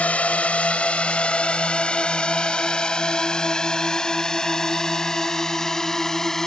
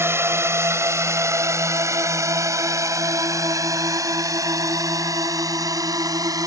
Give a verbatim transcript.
(no speech)